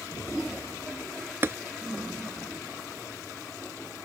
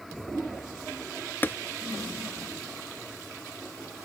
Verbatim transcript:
(no speech)